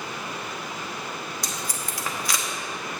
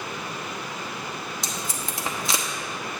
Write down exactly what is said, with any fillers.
(no speech)